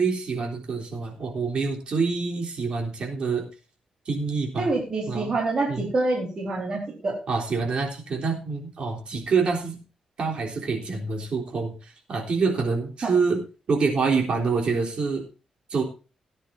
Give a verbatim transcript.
最喜欢的歌手啊，我我没有最喜欢这样的定义吧。像你你喜欢的那几个，你喜欢的那几个啊，喜欢的那几个，那嗯哦几个，但是倒还是可以讲得出口啊。第一个可能是如果给华语版的，我觉得是周